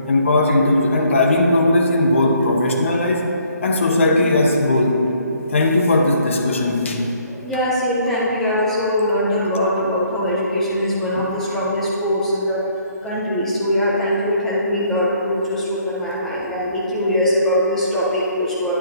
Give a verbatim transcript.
empowers individuals and driving progress in both professional life and society as a whole. Thank you for this discussion. Yeah, same thank you. I also learned a lot about how education is one of the strongest force in the country. So yeah, thank you. It helped me a lot to just open my mind and be curious about this topic which was